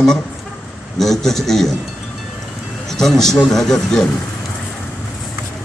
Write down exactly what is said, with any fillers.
لعدة أيام حتى نوصلوا للهدف ديالنا.